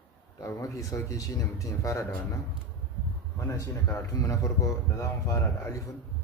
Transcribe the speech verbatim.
to abu mafi sauki shine mutum ya fara da wannan. Wannan shine karatunmu na farko da za mu fara da alifun.